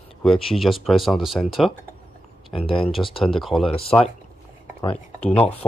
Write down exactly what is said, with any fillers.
we actually just press on the center and then just turn the collar aside, right? Do not